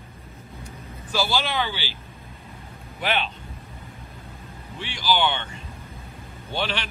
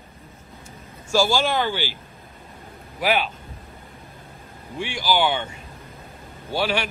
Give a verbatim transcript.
So what are we? Well, we are one hundred